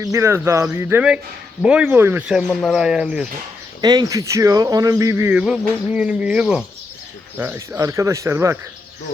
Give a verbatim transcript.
Biraz daha büyüğü demek. Boy boy mu sen bunları ayarlıyorsun? En küçüğü o, onun bir büyüğü bu, bu büyüğünün büyüğü bu. Ya işte arkadaşlar bak.